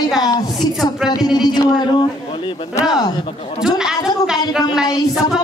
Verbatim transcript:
शिक्षक प्रतिनिधिज्यूहरू र जुन आजको कार्यक्रमलाई सफल